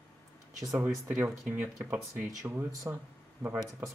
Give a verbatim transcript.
Часовые стрелки и метки подсвечиваются. Давайте посмотрим.